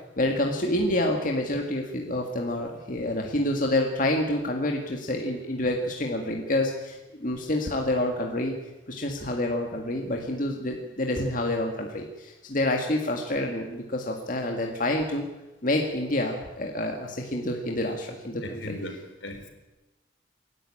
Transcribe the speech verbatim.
When it comes to India, okay, majority of, it- of them are here, uh, Hindu, so they're trying to convert it to say in, into a Christian country because Muslims have their own country, Christians have their own country, but Hindus they, they doesn't have their own country. So they're actually frustrated because of that, and they're trying to make India uh, uh, as a Hindu Hindu Rashtra, Hindu country.